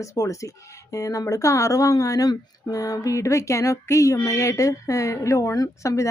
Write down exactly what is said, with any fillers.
Insurance policy. നമ്മൾ car വാങ്ങാനും വീട് വയ്ക്കാനും ഒക്കെ ഇ എം ഐ ആയിട്ട് ലോൺ സംവിധാനം